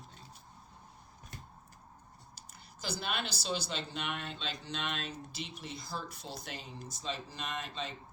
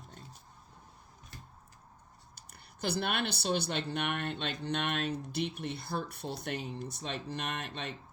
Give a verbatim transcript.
Because Nine of Swords, like nine, like nine deeply hurtful things, like nine, like